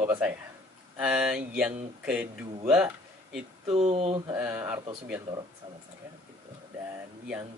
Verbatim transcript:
Bapak saya. Uh, yang kedua itu uh, Arto Subiantoro, sahabat saya gitu. Dan yang